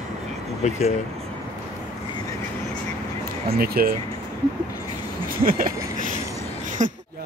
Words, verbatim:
Anneke. Anneke.